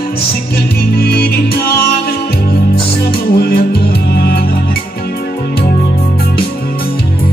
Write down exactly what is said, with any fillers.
Sekalingin namin sa ulangan.